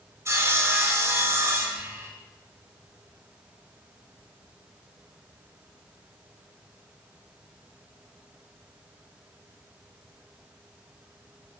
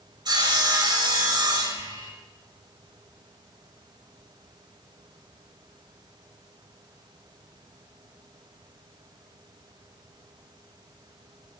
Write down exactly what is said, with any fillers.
(no speech)